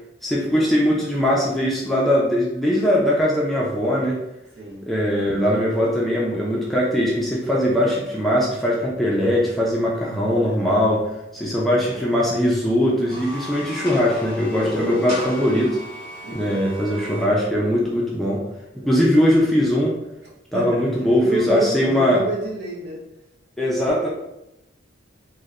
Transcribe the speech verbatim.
Sempre gostei muito de massa, ver isso lá da, desde, desde a da casa da minha avó, né? É, lá na minha avó também é, é muito característico, a gente sempre fazia vários tipos de massa, a gente faz compelete, fazia macarrão normal, vocês são vários tipos de massa, risotos e principalmente churrasco, né? Eu gosto, é o meu prato favorito, né? Fazer o churrasco, é muito, muito bom. Inclusive hoje eu fiz um, tava muito bom, fiz, assei uma... Exata.